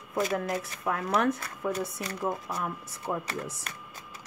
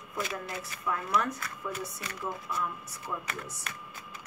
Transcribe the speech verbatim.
for the next five months for the single um, Scorpios.